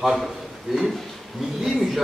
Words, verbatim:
Harp değil, milli mücadele